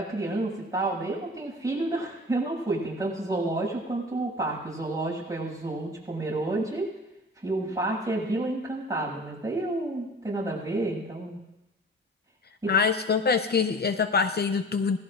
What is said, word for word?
criança e tal, daí eu não tenho filho, eu não fui. Tem tanto zoológico quanto o parque. O zoológico é o Zoo de Pomerode e o parque é Vila Encantada, mas daí eu não tem nada a ver, então. E- Ah, isso confesso que essa parte aí do tour